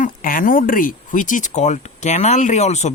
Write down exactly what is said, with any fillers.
anode ray which is called canal ray also